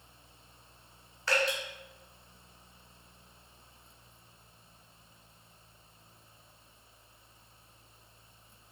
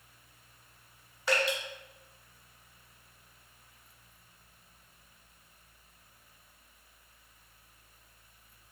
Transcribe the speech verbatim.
(no speech)